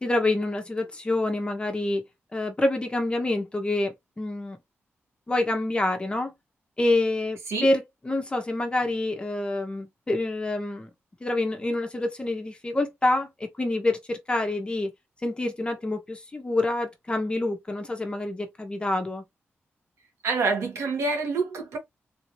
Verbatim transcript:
ti trovi in una situazione magari, uhm, proprio di cambiamento che, mhmm, vuoi cambiare, no, e Sì. per non so se magari, uhm, per mhmm, ti trovi in in una situazione di difficoltà e quindi per cercare di sentirti un attimo più sicura t cambi look, non so se magari ti è capitato. Allora, di cambiare look pro